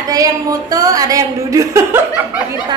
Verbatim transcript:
Ada yang moto, ada yang duduk. Kita